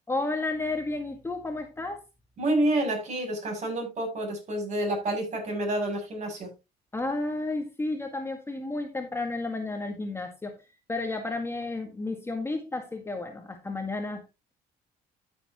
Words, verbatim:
Hola, Ner, bien, ¿y tú cómo estás? Muy bien, aquí descansando un poco después de la paliza que me he dado en el gimnasio. Ay, sí, yo también fui muy temprano en la mañana al gimnasio, pero ya para mí es misión vista, así que bueno, hasta mañana.